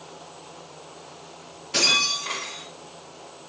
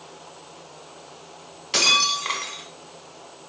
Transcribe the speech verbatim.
(no speech)